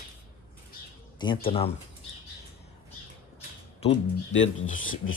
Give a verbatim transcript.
Tenta na... tudo dentro do, do